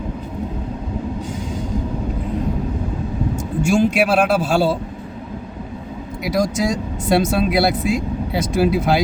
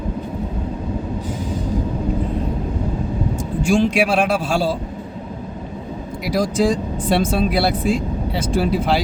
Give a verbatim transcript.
Zoom ক্যামেরাটা ভালো। এটা হচ্ছে Samsung Galaxy S twenty five.